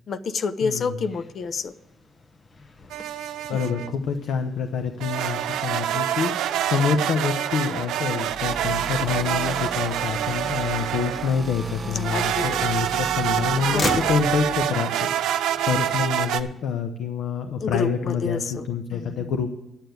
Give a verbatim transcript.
मग ती छोटी असो की हं. मोठी असो. बरोबर. खूपच छान प्रकारे तुम्ही मला सांगितलं, की समोरचा व्यक्ती असेल तर त्यांच्या भावनांना दुखावता आपण अ, दोष नाही द्यायचा त्यांना असं सांगितलं समजावून म्हणजे असं कोणत्याही क्षेत्रात असेल पर्सनलमध्ये अ, किंवा प्रायव्हेटमध्ये ग्रुपमध्ये असेल असो. तुमच्या हं. एखाद्या ग्रुप